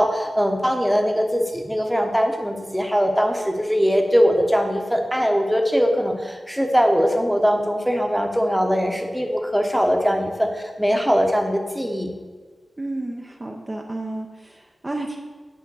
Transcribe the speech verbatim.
嗯，当年的那个自己，那个非常单纯的自己，还有当时就是爷爷对我的这样的一份爱，我觉得这个可能是在我的生活当中非常非常重要的，也是必不可少的这样一份美好的这样的一个记忆。嗯，好的啊，啊，